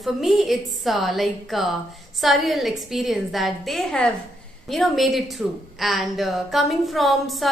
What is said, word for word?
For me, it's uh, like a surreal experience that they have, you know, made it through. And uh, coming from such